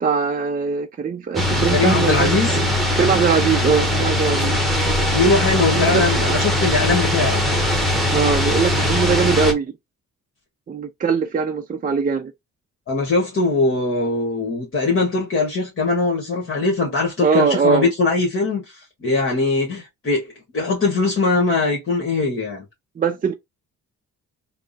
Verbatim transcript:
بتاع كريم فؤاد كريم عبد العزيز كريم عبد العزيز اه كريم عبد العزيز. بيقولوا حلو فعلا، انا شفت الاعلان بتاعه. اه بيقول لك الفيلم ده جامد قوي ومتكلف يعني مصروف عليه جامد. انا شفته و... وتقريبا تركي آل الشيخ كمان هو اللي صرف عليه. فانت عارف تركي آل اه الشيخ لما اه بيدخل اي فيلم يعني بي... بيحط الفلوس مهما يكون ايه هي يعني. بس